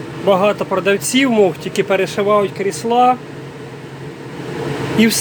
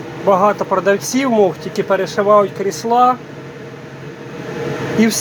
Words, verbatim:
Багато продавців, мов, тільки перешивають крісла. І все.